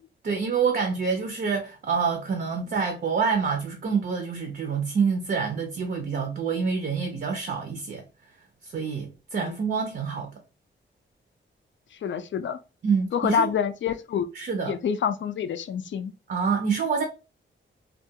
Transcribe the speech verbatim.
对，因为我感觉就是呃，可能在国外嘛，就是更多的就是这种亲近自然的机会比较多，因为人也比较少一些，所以自然风光挺好的。是的，是的，嗯，多和大自你生然接触是的也可以放松自己的身心。啊，你生活在